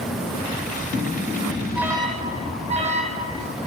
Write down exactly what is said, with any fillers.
(no speech)